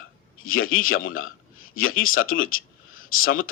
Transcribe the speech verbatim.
यही यमुना, यही सतलुज समतल